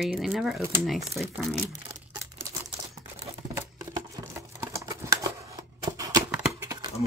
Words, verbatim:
They never open nicely for me.